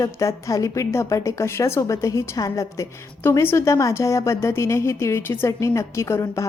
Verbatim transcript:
शकतात. थालीपीठ धपाटे कशासोबतही छान लागते. तुम्ही सुद्धा माझ्या या पद्धतीने ही तिळीची चटणी नक्की करून पहा.